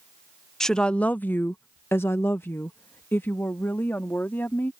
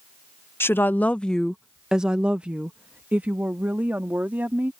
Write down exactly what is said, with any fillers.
Should I love you as I love you if you were really unworthy of me?